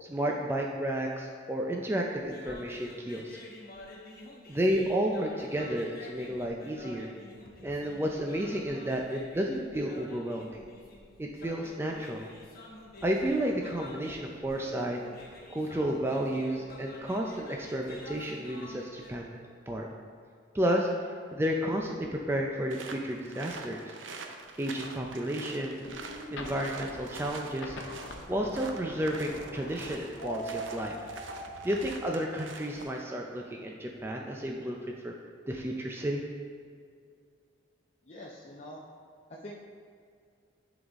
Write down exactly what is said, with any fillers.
smart bike racks, or interactive information kiosks. They all work together to make life easier. And what's amazing is that it doesn't feel overwhelming. It feels natural. I feel like the combination of foresight, cultural values, and constant experimentation really sets Japan apart. Plus, they're constantly preparing for future disasters, aging population, environmental challenges, while still preserving tradition and quality of life. Do you think other countries might start looking at Japan as a blueprint for the future city?